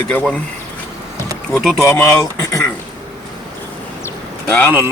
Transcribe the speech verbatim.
Che buon tutto amato. Ah, non